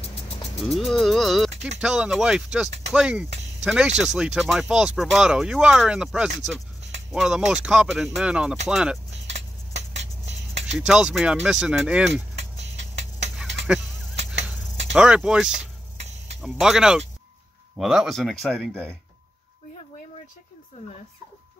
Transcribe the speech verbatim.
Ugh. I keep telling the wife, just cling tenaciously to my false bravado. You are in the presence of one of the most competent men on the planet. She tells me I'm missing an in. All right, boys, I'm bugging out. Well, that was an exciting day. We have way more chickens than this.